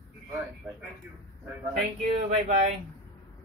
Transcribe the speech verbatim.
Bye. Bye. Thank you. Bye. Thank you. Bye bye.